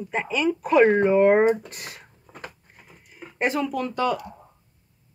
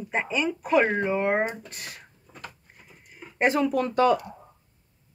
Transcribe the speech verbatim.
En color. Es un punto